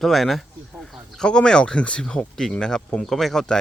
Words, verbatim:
เท่าไหร่นะเขาก็ไม่ออกถึงสิบหกกิ่งนะครับผมก็ไม่เข้าใจ